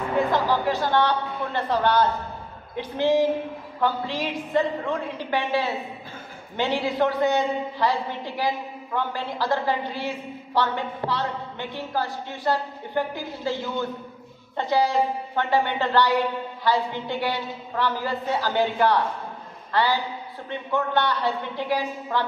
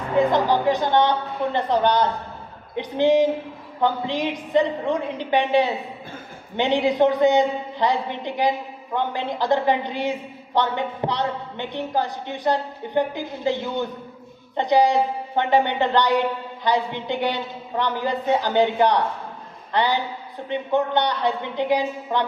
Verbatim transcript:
Special occasion of Purna Swaraj. It means complete self-rule independence. Many resources has been taken from many other countries for, make, for making constitution effective in the use, such as fundamental right has been taken from U S A, America, and Supreme Court law has been taken from